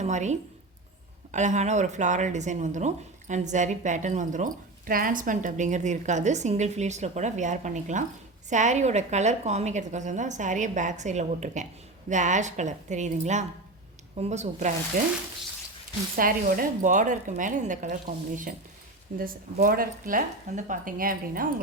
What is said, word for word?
இந்த மாதிரி அழகான ஒரு ஃப்ளாரல் டிசைன் வந்துடும் அண்ட் ஜரி பேட்டர்ன் வந்துடும். டிரான்ஸ்பரண்ட் அப்படிங்கிறது இருக்காது. சிங்கிள் ஃப்ளீட்ஸில் கூட வியர் பண்ணிக்கலாம். சாரியோட கலர் காமிக்கிறதுக்காக தான் சாரியை பேக் சைடில் போட்டிருக்கேன். இது ஆஷ் கலர் தெரியுதுங்களா, ரொம்ப சூப்பராக இருக்குது. சாரியோட பார்டருக்கு மேலே இந்த கலர் காம்பினேஷன். இந்த பார்டருக்குள்ள வந்து பார்த்திங்க அப்படின்னா